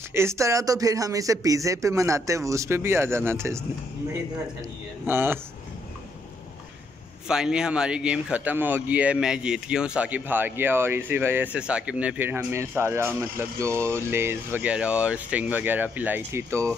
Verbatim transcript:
इस तरह तो फिर हम इसे पिज़्ज़े पे मनाते, उस पे भी आ जाना था इसने। नहीं तो अच्छा नहीं है। हाँ फाइनली हमारी गेम ख़त्म हो गई है, मैं जीत गया हूँ, साकिब हार गया। और इसी वजह से साकिब ने फिर हमें सारा मतलब जो लेज़ वगैरह और स्ट्रिंग वगैरह पिलाई थी, तो